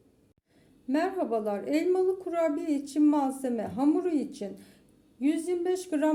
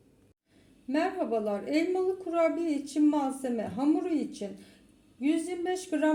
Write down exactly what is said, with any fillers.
Merhabalar, elmalı kurabiye için malzeme: hamuru için yüz yirmi beş gram